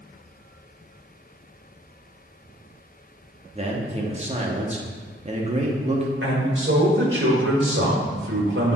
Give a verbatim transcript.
Then came a silence and a great look. And so the children sung through Clement.